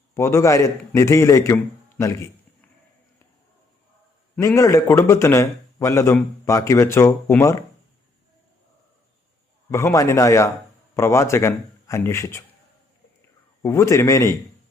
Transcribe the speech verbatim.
പൊതുകാര്യ നിധിയിലേക്കും നൽകി. നിങ്ങളുടെ കുടുംബത്തിന് വല്ലതും ബാക്കി വെച്ചോ ഉമർ? ബഹുമാന്യനായ പ്രവാചകൻ അന്വേഷിച്ചു. ഉവ്വു തിരുമേനി,